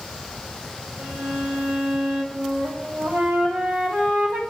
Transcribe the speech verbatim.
(no speech)